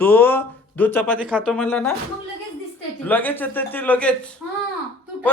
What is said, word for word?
तो दूध चपाती खातो म्हणला ना, लगेच दिसते लगेच येते ते लगेच.